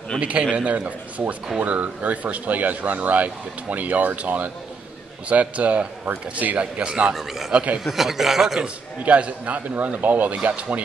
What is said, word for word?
When he came in there in the fourth quarter, very first play, guys run right, get twenty yards on it. Was that, uh, or see, I guess I not. I remember that. Okay. Perkins, you guys had not been running the ball well, they got twenty